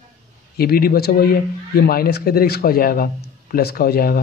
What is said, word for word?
ये B D बचा हुआ है, ये माइनस का इधर एक्स का हो जाएगा, प्लस का हो जाएगा।